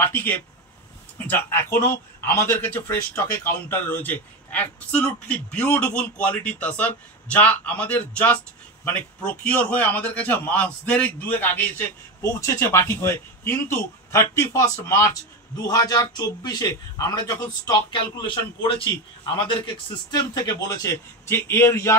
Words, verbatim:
পার্টিকে যা এখনো আমাদের কাছে ফ্রেশ স্টকে কাউন্টার রয়েছে, অ্যাবসলিউটলি বিউটিফুল কোয়ালিটি তাসার, যা আমাদের জাস্ট মানে প্রকিওর হয়ে আমাদের কাছে মাস দেড়েক দুয়েক আগে এসে পৌঁছেছে বাটিক হয়ে, কিন্তু থার্টি ফার্স্ট মার্চ দু হাজার চব্বিশে আমরা যখন স্টক ক্যালকুলেশন করেছি আমাদেরকে সিস্টেম থেকে বলেছে যে এর ইয়ার